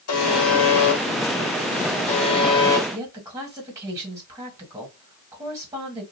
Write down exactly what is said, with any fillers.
Yet the classification's practical, corresponding